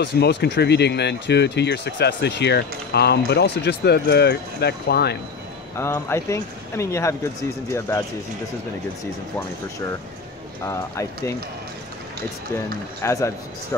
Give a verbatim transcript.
What's most contributing then to, to your success this year, um, but also just the, the that climb? Um, I think, I mean, you have good seasons, you have bad seasons. This has been a good season for me for sure. Uh, I think it's been, as I've started